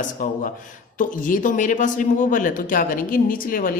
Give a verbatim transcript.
का होगा। तो ये तो मेरे पास रिमूवेबल है, तो क्या करेंगे निचले वाली